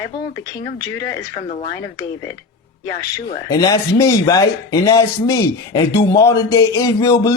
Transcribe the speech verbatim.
Bible, the king of Judah is from the line of David, Yeshua. And that's me, right? And that's me. And do modern day Israel believe